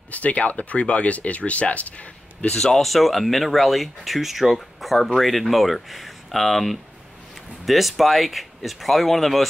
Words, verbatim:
stick out, the pre-bug is, is recessed. This is also a Minarelli two-stroke carbureted motor. Um, this bike is probably one of the most